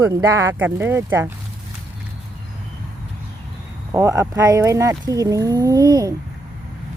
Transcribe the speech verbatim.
เบิ่งด่ากันเด้อจ้ะขออภัยไว้ณที่นี้